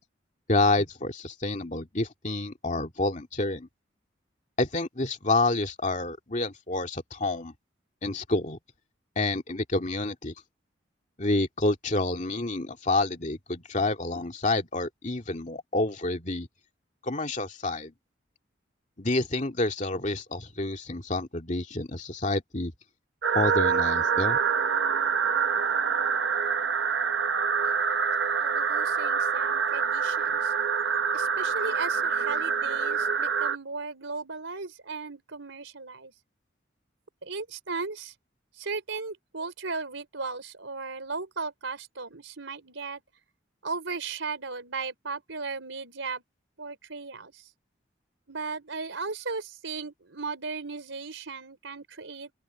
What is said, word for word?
guides for sustainable gifting, or volunteering. I think these values are reinforced at home, in school, and in the community. The cultural meaning of holiday could thrive alongside or even more over the commercial side. Do you think there's a risk of losing some tradition as society modernizes though? Of losing some traditions, especially as holidays become more globalized and commercialized. For instance, certain cultural rituals or local customs might get overshadowed by popular media portrayals. But I also think modernization can create